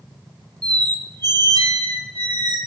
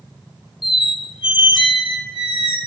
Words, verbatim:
(no speech)